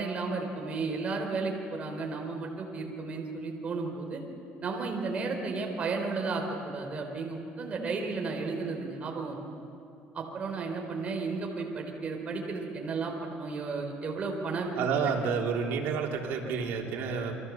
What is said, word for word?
இல்லாம இருக்குமே, எல்லாரும் வேலைக்கு போறாங்க. நம்ம மட்டும் இப்படி இருக்கோமேன்னு சொல்லி தோணும்போது, நம்ம இந்த நேரத்த ஏன் பயனுள்ளதா ஆக்கக்கூடாது அப்படிங்கும்போது, அந்த டைரியில நான் எழுதுனது ஞாபகம் வந்தது. அப்புறம் நான் என்ன பண்ணேன், எங்க போய் படிக்க படிக்கிறதுக்கு என்னலாம் பண்ணணும்? எ எவ்வளவு பணம் அதாவது அந்த ஒரு நீண்ட கால திட்டத்த எப்படி நீங்க தின